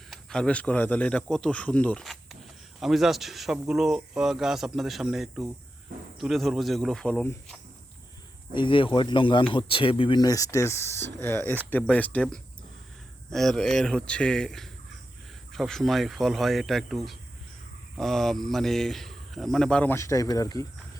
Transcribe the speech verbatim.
Harvest করা হয়, তাহলে এটা কত সুন্দর। আমি জাস্ট সবগুলো গাছ আপনাদের সামনে একটু তুলে ধরবো যেগুলো ফলন। এই যে হোয়াইট লঙ্গান হচ্ছে বিভিন্ন স্টেজ স্টেপ বাই স্টেপ এর এর হচ্ছে সব সময় ফল হয়। এটা একটু মানে মানে বারো মাসি টাইপের আর কি।